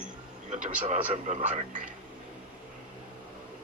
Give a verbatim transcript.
yonent bi sallallahu alayhi wa sallam doon wax rek